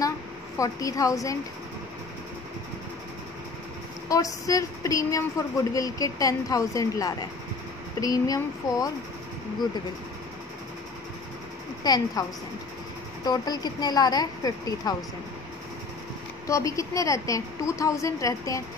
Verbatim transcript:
ना forty thousand, और सिर्फ प्रीमियम फॉर गुडविल के टेन थाउजेंड ला रहा है। Premium for goodwill ten thousand, total कितने ला रहा है फिफ्टी थाउजेंड। तो अभी कितने रहते हैं, टू थाउजेंड रहते हैं।